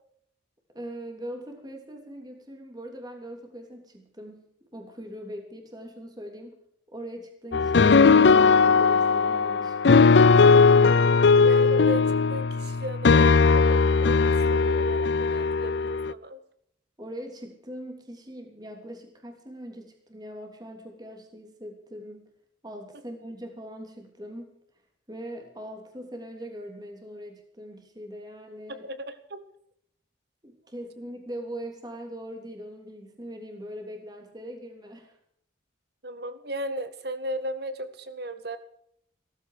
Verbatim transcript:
Ee, Galata Kulesi'ne seni götürürüm. Bu arada ben Galata Kulesi'ne çıktım. O kuyruğu bekleyip sana şunu söyleyeyim. Oraya çıktığın kişi Yani oraya çıktığın kişi bir Oraya çıktığım kişi yaklaşık kaç sene önce çıktım ya. Bak şu an çok yaşlı hissettim. altı sene önce falan çıktım. Ve altı sene önce gördüm en son oraya çıktığım kişiyi de. Yani kesinlikle bu efsane doğru değil. Onun bilgisini vereyim. Böyle beklentilere girme. Tamam. Yani seninle evlenmeyi çok düşünmüyorum zaten.